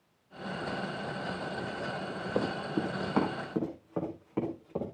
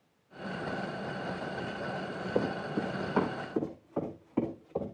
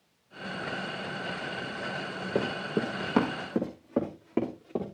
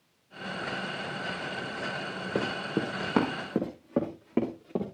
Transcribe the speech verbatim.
(no speech)